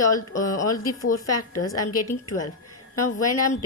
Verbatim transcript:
all uh, all the four factors, I'm getting twelve. Now when I'm